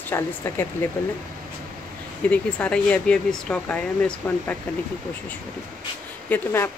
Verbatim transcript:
चालीस तक अवेलेबल है। ये देखिए सारा ये अभी अभी स्टॉक आया है, मैं इसको अनपैक करने की कोशिश करूँ। ये तो मैं आप